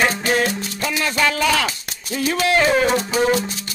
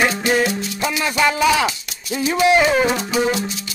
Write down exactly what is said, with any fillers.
Kana sala iwe